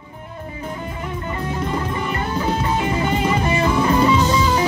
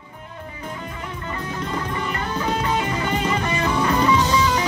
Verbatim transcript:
(no speech)